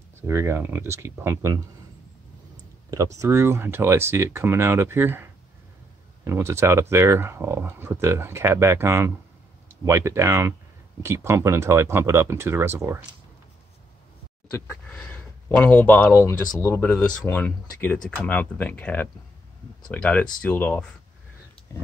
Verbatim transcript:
So here we go. I'm going to just keep pumping it up through until I see it coming out up here. And once it's out up there, I'll put the cap back on, wipe it down, and keep pumping until I pump it up into the reservoir. Took one whole bottle and just a little bit of this one to get it to come out the vent cap. So I got it sealed off.